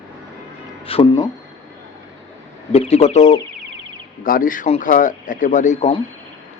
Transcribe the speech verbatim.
শূন্য। ব্যক্তিগত গাড়ির সংখ্যা একেবারেই কম।